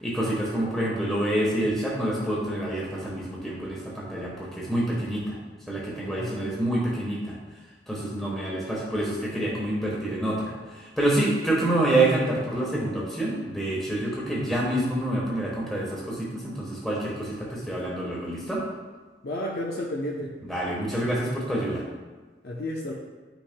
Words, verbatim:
Y cositas como por ejemplo el O B S y el chat no las puedo tener abiertas al mismo tiempo en esta pantalla porque es muy pequeñita. O sea, la que tengo adicional es muy pequeñita. Entonces no me da el espacio, por eso es que quería como invertir en otra. Pero sí, creo que me voy a decantar por la segunda opción. De hecho, yo creo que ya mismo me voy a poner a comprar esas cositas. Entonces cualquier cosita te estoy hablando luego, ¿listo? Va, quedamos al pendiente. Dale, muchas gracias por tu ayuda. A ti, esto.